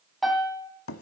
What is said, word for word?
(no speech)